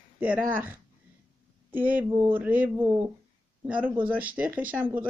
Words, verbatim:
درخت، دیو و ره و اینا رو گذاشته، خشم گذاشته.